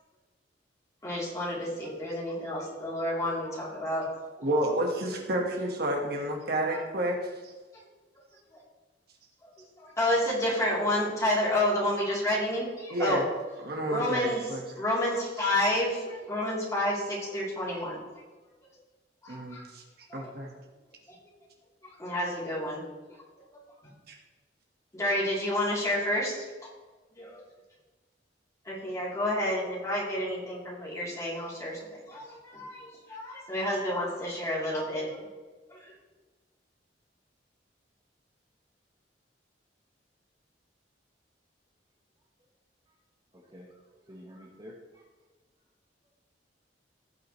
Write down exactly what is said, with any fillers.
I just wanted to see if there's anything else the Lord wanted me to talk about. What what's the scripture so I can look at it quick? Oh, it's a different one, Tyler. Oh, the one we just read, you mean? Yeah. Oh, Romans Romans five, Romans five, six through twenty-one. Mm, okay. That's a good one. Daria, did you want to share first? Yeah. Okay, yeah, go ahead, and if I get anything from what you're saying, I'll share something. So my husband wants to share a little bit. Okay, can you hear me clear?